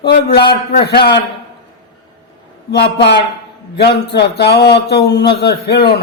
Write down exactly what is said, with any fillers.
ওই blood pressure মাপার যন্ত্র তাও অত উন্নত ছিল না।